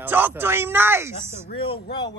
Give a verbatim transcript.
Talk to him nice. That's the real raw.